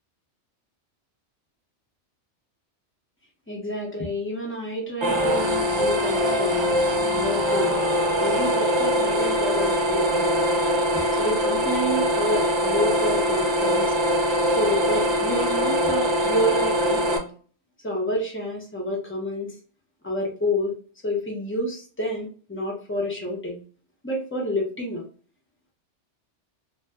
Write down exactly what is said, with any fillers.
Exactly. Even I tried to few times for working. Every podcast highlight the like uh, actually complying uh, about the platforms. So like we are not uh, really content. So our shares, our comments, our poll. So if we use them not for shouting, but for lifting up.